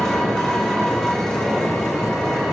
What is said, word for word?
(no speech)